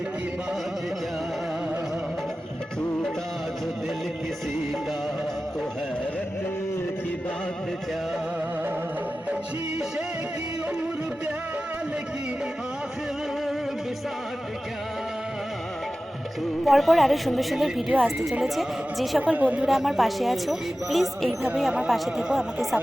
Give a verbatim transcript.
की बात क्या, टूटा जो दिल किसी का तो हैरत की बात क्या। शीशे की उम्र प्याले की आखिर बिसात क्या। পরপর আরও সুন্দর সুন্দর ভিডিও আসতে চলেছে। যে সকল বন্ধুরা আমার পাশে আছো প্লিজ এইভাবেই আমার পাশে থেকো, আমাকে